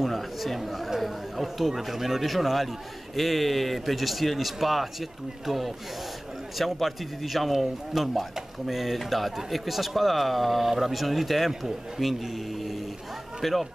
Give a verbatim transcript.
Una sembra eh, a ottobre perlomeno regionali, e per gestire gli spazi e tutto siamo partiti diciamo normali come date, e questa squadra avrà bisogno di tempo, quindi però